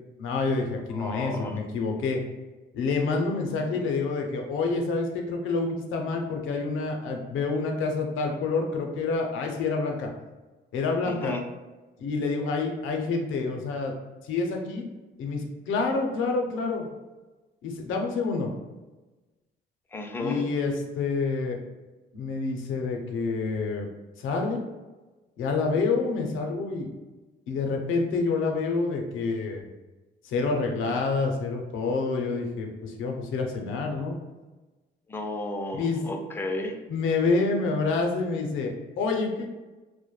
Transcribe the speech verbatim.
No, yo dije, aquí no es, me equivoqué. Le mando un mensaje y le digo de que, oye, ¿sabes qué? Creo que lo vi está mal porque hay una, ah, veo una casa tal color, creo que era, ay, sí, era blanca, era blanca. Ujú. Y le digo, hay, hay gente, o sea, ¿sí es aquí? Y me dice, claro, claro, claro. Y dice, dame un segundo. Ujú. Y este, me dice de que sale, ya la veo, me salgo y, y de repente yo la veo de que cero arreglada, cero todo. Yo dije, pues íbamos a ir a cenar, ¿no? No, Mis, ok. me ve, me abraza y me dice, oye, ¿qué?